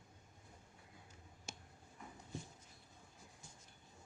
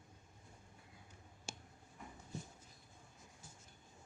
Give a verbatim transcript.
(no speech)